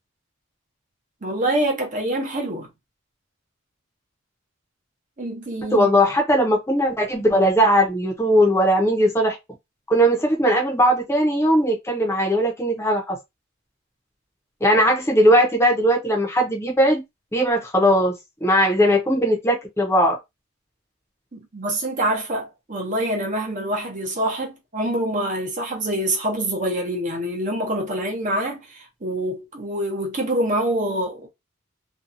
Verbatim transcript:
والله هي كانت ايام حلوه. انتي. والله حتى لما كنا بنجد ولا زعل يطول ولا مين يصالح، كنا مسافة ما نقابل بعض تاني يوم نتكلم عادي ولا كأن في حاجة حصلت. يعني عكس دلوقتي بقى، دلوقتي لما حد بيبعد بيبعد خلاص، مع زي ما يكون بنتلكك لبعض. بس انت عارفه والله انا مهما الواحد يصاحب عمره ما يصاحب زي اصحابه الصغيرين، يعني اللي هم كانوا طالعين معاه و... و... وكبروا معاه